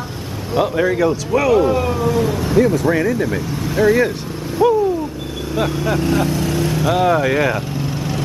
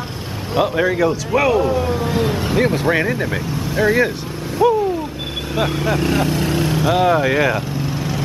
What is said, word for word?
Oh, there he goes. Whoa! He almost ran into me. There he is. Woo! Oh, yeah.